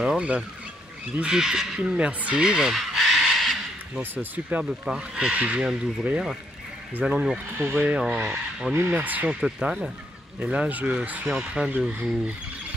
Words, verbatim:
Visite immersive dans ce superbe parc qui vient d'ouvrir. Nous allons nous retrouver en, en immersion totale. Et là, je suis en train de vous